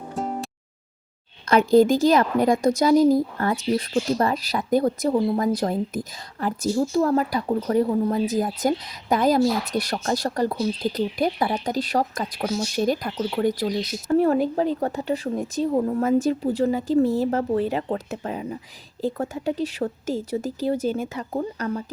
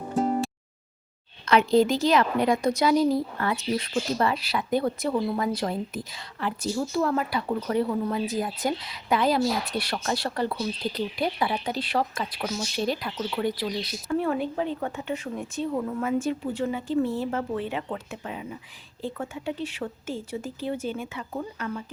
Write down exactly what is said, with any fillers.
আর এদিকে আপনারা তো জানেনই আজ বৃহস্পতিবার, সাথে হচ্ছে হনুমান জয়ন্তী। আর যেহেতু আমার ঠাকুর ঘরে হনুমানজি আছেন, তাই আমি আজকে সকাল সকাল ঘুম থেকে উঠে তাড়াতাড়ি সব কাজকর্ম সেরে ঠাকুর ঘরে চলে এসেছি। আমি অনেকবার এই কথাটা শুনেছি, হনুমানজির পুজো নাকি মেয়ে বা বউয়েরা করতে পারে না। এই কথাটা কি সত্যি? যদি কেউ জেনে থাকুন আমাকে